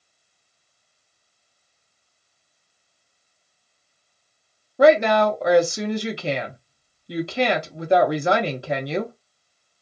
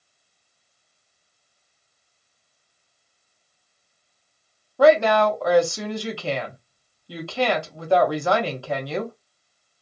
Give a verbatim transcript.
Right now, or as soon as you can. You can't without resigning, can you?